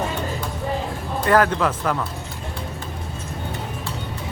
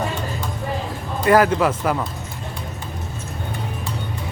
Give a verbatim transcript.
E hadi bas, tamam.